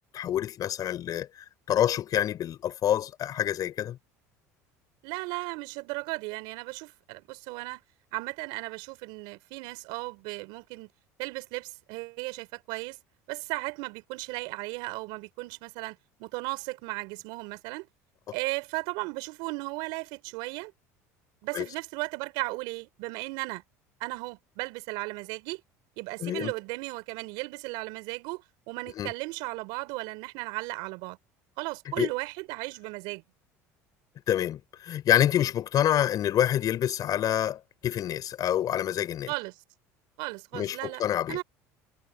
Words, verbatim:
اتحوّلت مثلًا لتراشق يعني بالألفاظ، حاجة زي كده؟ لا، لا، لا، مش الدرجة دي، يعني أنا باشوف بُص هو أنا عامةً أنا باشوف إن في ناس آه ب ممكن تلبس لبس هي شايفاه كويس، بس ساعات ما بيكونش لايق عليها أو ما بيكونش مثلًا متناسق مع جسمهم مثلًا، آه، آآ، فطبعًا باشوفه إن هو لافت شوية، بس في كويس. نفس الوقت بارجع أقول إيه، بما إن أنا أنا أهو بالبس اللي على مزاجي، يبقى أسيب اللي تمام. قدّامي هو كمان يلبس اللي على مزاجه، وما إمم. نتكلمش على بعض ولا إن إحنا نعلّق على بعض، خلاص كل واحد عايش بمزاجه. تمام. يعني أنتِ مش مقتنعة إن الواحد يلبس على كيف الناس أو على مزاج الناس، خالص، خالص، خالص، مش لا، لأ، مقتنعة بيها. أنا